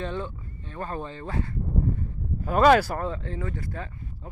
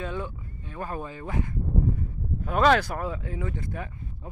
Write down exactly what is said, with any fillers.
يالو waxa waaye wax xogaa ay socdo ay noo jirtaa